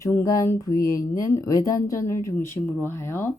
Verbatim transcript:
중간 부위에 있는 외단전을 중심으로 하여